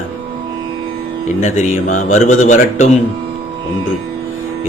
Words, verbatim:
என்ன தெரியுமா? வருவது வரட்டும். ஒன்று.